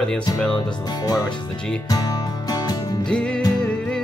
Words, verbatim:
The instrumental goes to the four, which is the G.